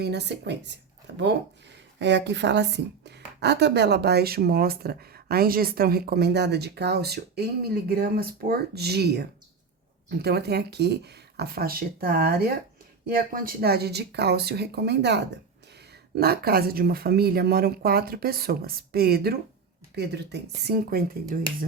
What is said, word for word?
na sequência, tá bom? Aí, aqui fala assim, a tabela abaixo mostra a ingestão recomendada de cálcio em miligramas por dia. Então, eu tenho aqui a faixa etária e a quantidade de cálcio recomendada. Na casa de uma família moram quatro pessoas. Pedro, Pedro tem cinquenta e dois